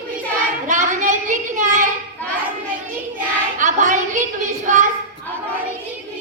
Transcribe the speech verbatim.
राजनैतिक न्याय, आभाळिकीत विश्वास,